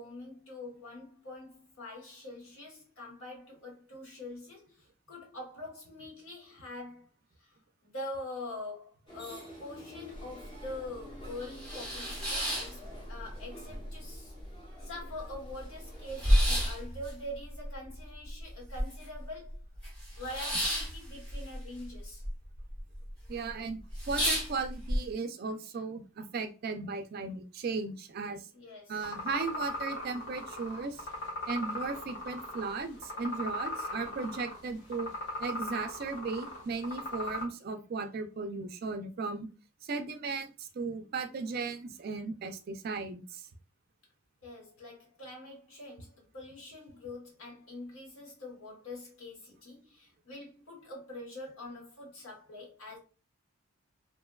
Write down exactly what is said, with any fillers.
warming to one point five Celsius compared to a two Celsius could approximately have the uh, portion of the world population ex- uh, except to s- suffer a water scarcity, although there is a consideration a considerable volatility between our ranges. Yeah, and water quality is also affected by climate change as Yes. uh, high water temperatures and more frequent floods and droughts are projected to exacerbate many forms of water pollution from sediments to pathogens and pesticides. Yes, like climate change, the pollution growth and increases the water scarcity will put a pressure on a food supply as